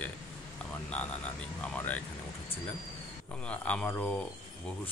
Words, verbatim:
আমার নানা নানি মামারা এখানে উঠেছিলেন এবং আমারও বহু